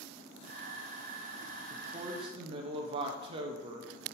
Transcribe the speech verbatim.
Towards the middle of October,